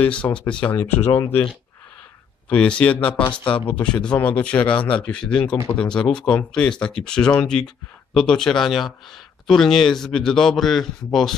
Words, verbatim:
Są specjalnie przyrządy. Tu jest jedna pasta, bo to się dwoma dociera, najpierw jedynką, potem zerówką. Tu jest taki przyrządzik do docierania, który nie jest zbyt dobry, bo